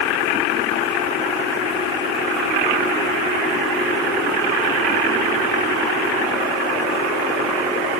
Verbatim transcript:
(no speech)